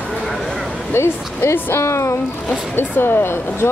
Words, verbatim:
This it's um it's, it's a, a